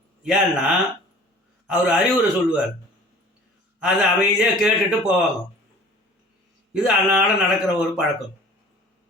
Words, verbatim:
ஏன்னா அவர் அறிவுரை சொல்லுவார், அதை அமைதியாக கேட்டுட்டு போவாங்க. இது அன்னாட நடக்கிற ஒரு பழக்கம்.